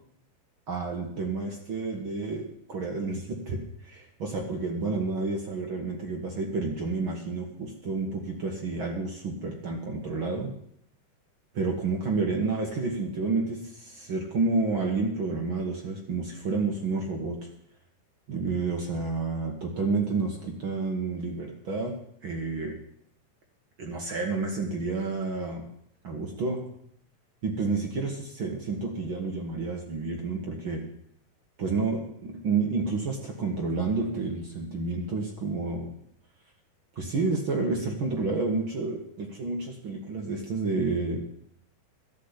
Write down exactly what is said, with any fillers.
al tema este de Corea del Norte. O sea, porque, bueno, nadie sabe realmente qué pasa ahí, pero yo me imagino justo un poquito así, algo súper tan controlado. Pero ¿cómo cambiaría? No, es que definitivamente ser como alguien programado, ¿sabes? Como si fuéramos unos robots. Eh, o sea, totalmente nos quitan libertad. Eh, no sé, no me sentiría a gusto. Y pues ni siquiera se- siento que ya lo llamarías vivir, ¿no? Porque, pues no, ni- incluso hasta controlándote el sentimiento es como, pues sí, estar, estar controlada. Mucho, de hecho, muchas películas de estas de